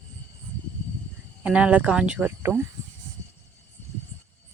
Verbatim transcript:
எண்ணெய் நல்லா காஞ்சி வரட்டும்.